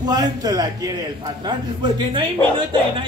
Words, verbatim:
¿Cuánto la quiere el patrón? Porque no hay minuto y no hay